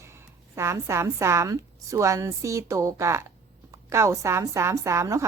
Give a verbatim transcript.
สามสามสามส่วนสี่โตกะเก้าสามสามสามเนาะค่ะ